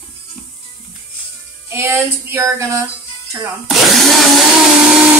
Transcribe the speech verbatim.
And we are gonna turn it on.